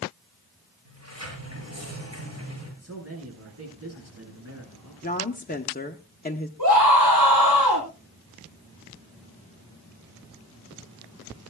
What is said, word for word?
So many of our big businessmen in America. John Spencer and his...